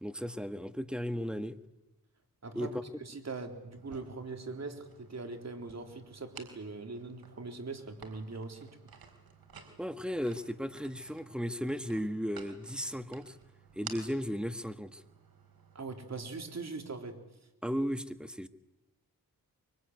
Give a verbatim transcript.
Donc ça, ça avait un peu carré mon année. Et Après, par peut-être que contre, si t'as, du coup, le premier semestre, t'étais allé quand même aux amphis, tout ça, peut-être que le- les notes du premier semestre, elles t'ont mis bien aussi, tu vois. ouais, après, euh, c'était pas très différent. Premier semestre, j'ai eu euh, dix cinquante et deuxième, j'ai eu neuf cinquante. Ah ouais, tu passes juste, juste, en fait. Ah oui, oui, j'étais passé.